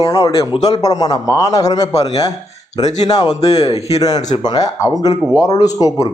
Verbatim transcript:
அவருடைய முதல் படமான மாநகரமே பாருங்கள், ரெஜினா வந்து ஹீரோயின் நடிச்சிருப்பாங்க. அவங்களுக்கு ஓரளவு ஸ்கோப் இருக்கும்.